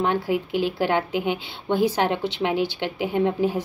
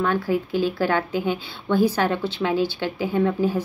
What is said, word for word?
सामान खरीद के लेकर आते हैं, वही सारा कुछ मैनेज करते हैं। मैं अपने